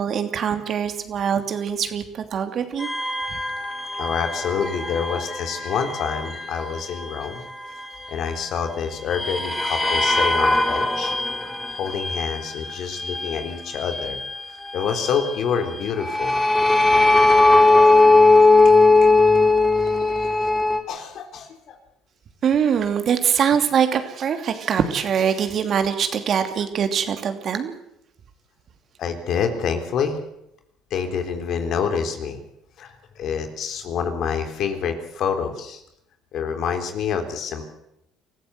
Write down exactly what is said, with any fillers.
encounters while doing street photography? Oh, absolutely. There was this one time I was in Rome and I saw this elderly couple sitting on a bench, holding hands and just looking at each other. It was so pure and beautiful. Mm, that sounds like a perfect capture. Did you manage to get a good shot of them? I did, thankfully. They didn't even notice me. It's one of my favorite photos. It reminds me of the sim-